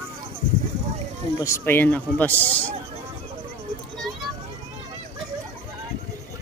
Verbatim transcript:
Hubas pa yan na hubas.